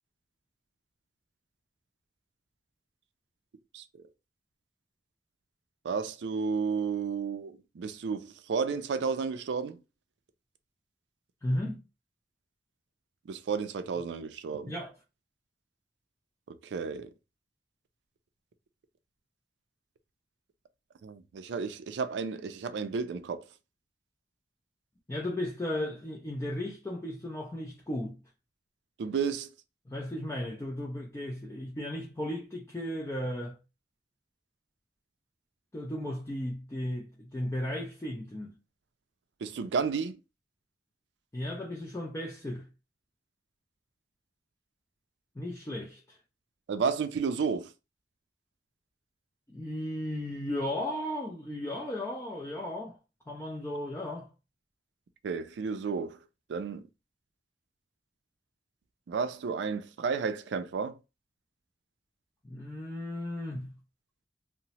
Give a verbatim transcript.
Warst du, bist du vor den zweitausendern gestorben? Mhm. Bist vor den zweitausendern gestorben? Ja. Okay. Ich, ich, ich habe ein, ich hab ein Bild im Kopf. Ja, du bist äh, in der Richtung bist du noch nicht gut. Du bist. Weißt du, ich meine, du, du gehst, ich bin ja nicht Politiker. Äh, du, du musst die, die, den Bereich finden. Bist du Gandhi? Ja, da bist du schon besser. Nicht schlecht. Warst du ein Philosoph? Ja, ja, ja, ja. Kann man so, ja. Okay, Philosoph. Dann warst du ein Freiheitskämpfer? Mm,